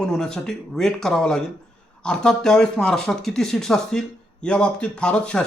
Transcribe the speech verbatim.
होण्यासाठी वेट करावा लागेल. अर्थात त्यावेळेस महाराष्ट्रात किती सीट्स असतील या बाबतीत फारच शासन